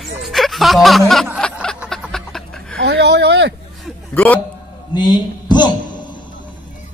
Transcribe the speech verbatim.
Ôi ôi ôi. Good. Ni thương.